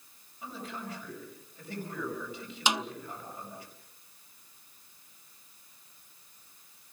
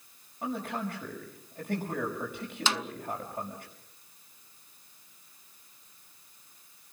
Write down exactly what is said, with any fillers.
On the contrary, I think we are particularly hot upon the